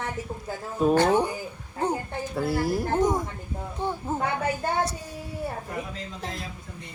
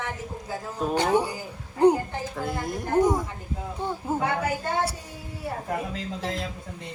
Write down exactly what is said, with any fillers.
two, three, four. Bye-bye, Daddy. Kami magaya po sa